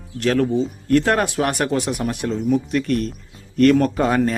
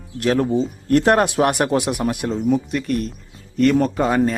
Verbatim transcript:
జలుబు, ఇతర శ్వాసకోశ సమస్యల విముక్తికి ఈ మొక్క